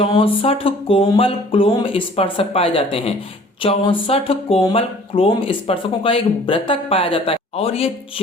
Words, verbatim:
चौसठ कोमल क्लोम स्पर्शक पाए जाते हैं। चौसठ कोमल क्लोम स्पर्शकों का एक वृत्तक पाया जाता है और ये